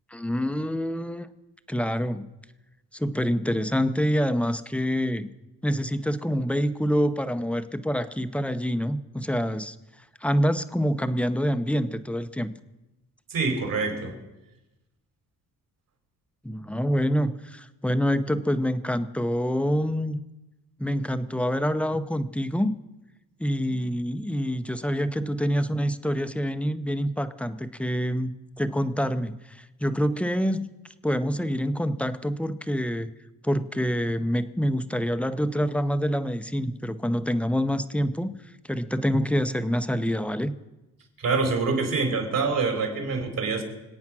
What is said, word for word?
Mm, claro, súper interesante y además que necesitas como un vehículo para moverte por aquí y para allí, ¿no? O sea, es- andas como cambiando de ambiente todo el tiempo. Sí, correcto. Ah, bueno, bueno, Héctor, pues me encantó, me encantó haber hablado contigo y, y yo sabía que tú tenías una historia así bien, i- bien impactante que, que contarme. Yo creo que es- podemos seguir en contacto porque, porque me, me gustaría hablar de otras ramas de la medicina, pero cuando tengamos más tiempo, que ahorita tengo que hacer una salida, ¿vale? Claro, seguro que sí, encantado. De verdad que me gustaría